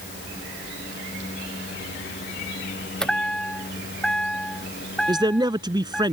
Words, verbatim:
Is there never to be friendship?